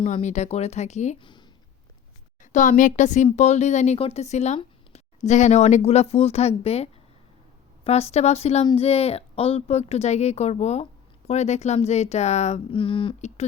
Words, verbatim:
আমি এটা করে থাকি। তো আমি একটা সিম্পল ডিজাইনই করতেছিলাম যেখানে অনেকগুলা ফুল থাকবে। ফার্স্টে ভাবছিলাম যে অল্প একটু জায়গায় করব, পরে দেখলাম যে এটা একটু